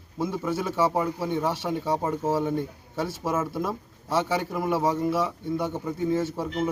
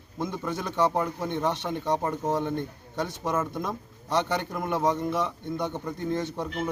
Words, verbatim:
ముందు ప్రజలు కాపాడుకొని రాష్ట్రాన్ని కాపాడుకోవాలని కలిసి పోరాడుతున్నాం. ఆ కార్యక్రమంలో భాగంగా ఇందాక ప్రతి నియోజకవర్గంలో